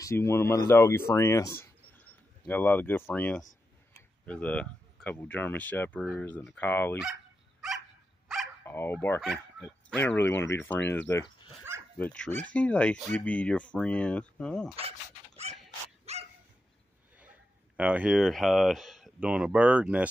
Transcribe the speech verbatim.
See one of my doggy friends. Got a lot of good friends. There's a couple German Shepherds and a Collie. All barking. They don't really want to be the friends though. But Tracy likes to be your friends. Oh. Out here uh, doing a bird nest.